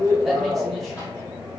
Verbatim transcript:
That makes an issue.